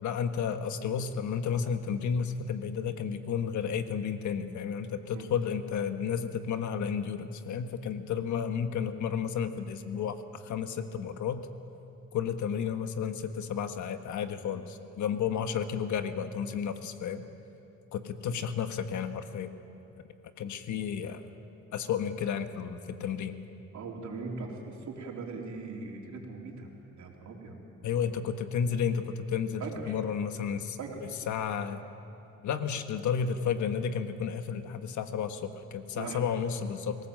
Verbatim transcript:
لا انت اصل بص، لما انت مثلا التمرين مسافات البعيده ده كان بيكون غير اي تمرين تاني، فاهم يعني؟ انت بتدخل، انت الناس بتتمرن على انديورنس، فاهم؟ فكان ترم ممكن اتمرن مثلا في الاسبوع خمس ست مرات، كل تمرينه مثلا ست سبع ساعات عادي خالص، جنبهم عشرة كيلو جري بقى تنظيم نفس، فاهم؟ كنت بتفشخ نفسك يعني حرفيا، ما كانش فيه اسوأ من كده يعني في في التمرين. اه، والتمرين بتاعت الصبح بدري دي كانت مميتة. يا نهار أبيض. ايوه، انت كنت بتنزل ايه؟ انت كنت بتنزل فجر. تتمرن مثلا الس- فجر. الساعه، لا مش لدرجه الفجر، النادي كان بيكون قافل لحد الساعه سبعة الصبح، كانت الساعه لا، سبعة ونص بالظبط.